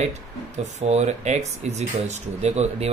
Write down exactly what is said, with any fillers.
Right. तो four x is equals to, देखो